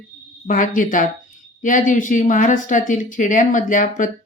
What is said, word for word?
भाग घेतात. या दिवशी महाराष्ट्रातील खेड्यांमधल्या प्र